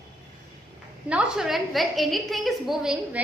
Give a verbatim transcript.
Now children, when anything is moving, when